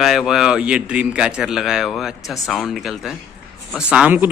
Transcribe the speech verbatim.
लगाया हुआ ये ड्रीम कैचर लगाया हुआ, अच्छा साउंड निकलता है। और शाम को